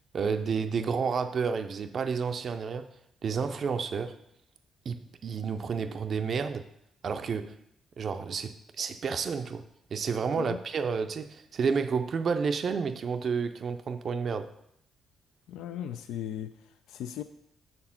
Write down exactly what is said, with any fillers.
euh, des, des grands rappeurs, ils faisaient pas les anciens ni rien. Les influenceurs, ils, ils nous prenaient pour des merdes, alors que, genre, c'est c'est personne, tu vois. Et c'est vraiment la pire, euh, tu sais, c'est les mecs au plus bas de l'échelle, mais qui vont te, qui vont te prendre pour une merde. Ouais, non, mais c'est c'est c'est